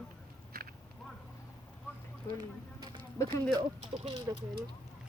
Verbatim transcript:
Bakın bir ok, okunu da koyalım.